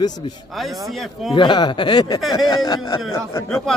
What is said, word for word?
Esse bicho. Aí sim é fome. Já. Meu